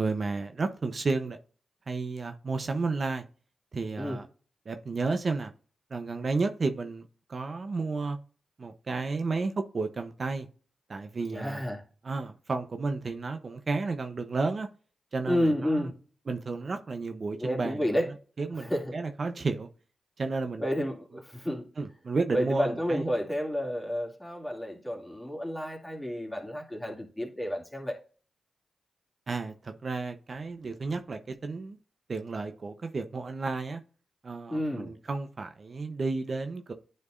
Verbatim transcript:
Người mà rất thường xuyên để hay, a, mua sắm online thì, Ừm. ờ, để mình nhớ xem nào, lần gần đây nhất thì mình có mua một cái máy hút bụi cầm tay, tại vì, ờ, À. ờ, phòng của mình thì nó cũng khá là gần đường lớn á, cho nên là Ừm, nó ừm. bình thường nó rất là nhiều bụi trên Nghe thú bàn vị và nó đấy. khiến mình khá là khó chịu, cho nên là mình Vậy thì ừm, mình quyết định vậy thì mua bạn một cho mình cái hỏi thêm là, ờ, sao bạn lại chọn mua online thay vì bạn ra cửa hàng trực tiếp để bạn xem vậy? À, thật ra cái điều thứ nhất là cái tính tiện lợi của cái việc mua online á, ờ, Ừm. mình không phải đi đến cửa